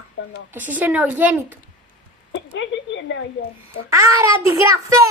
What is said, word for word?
Εσύ είσαι νεογέννητο. Και εσύ είσαι νεογέννητο. Άρα αντιγραφέ.